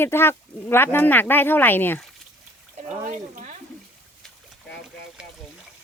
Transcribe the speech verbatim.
ถ้ารับน้ำหนักได้เท่าไหร่เนี่ยเป็นร้อยหรอมะเก้าเก้าเก้าผม